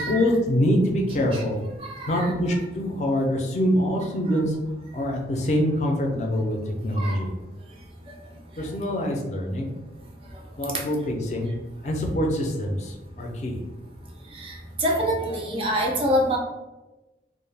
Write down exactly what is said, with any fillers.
Schools need to be careful not to push too hard or assume all students are at the same comfort level with technology. Personalized learning, thoughtful pacing, and support systems are key. Definitely, uh, it's all about